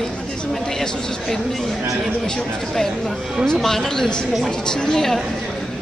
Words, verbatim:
Det er simpelthen det, jeg synes er spændende i innovationsdebatten, og som er anderledes end nogle af de tidligere